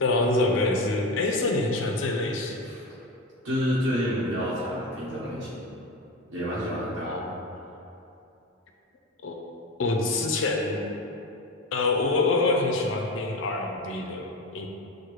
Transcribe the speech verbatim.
对啊，这首歌也是，哎，所以你很喜欢这一类型就是最近比较常听这种类型，也蛮喜欢的。哦。我我之前呃，我我我也很喜欢听 R and B 的音